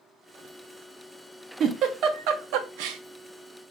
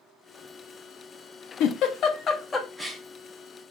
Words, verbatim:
(no speech)